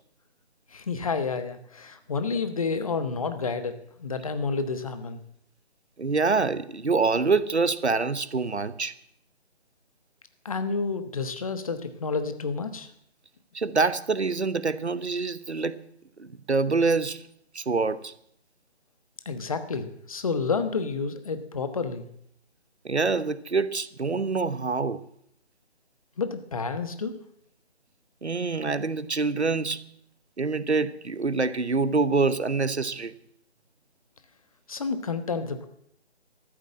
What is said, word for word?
Yeah, yeah, yeah. Only if they are not guided. That time only this happen. Yeah, you always trust parents too much. And you distrust the technology too much. So that's the reason the technology is the, like double-edged swords. Exactly. So learn to use it properly. Yeah, the kids don't know how. But the parents do. Mm, I think the childrens imitate you- like YouTubers unnecessary. Some content